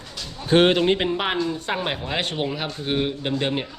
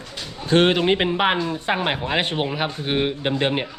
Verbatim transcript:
คือตรงนี้เป็นบ้านสร้างใหม่ของอาราชวงศ์นะครับคือเดิมๆเนี่ย